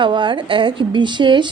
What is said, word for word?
খাওয়ার এক বিশেষ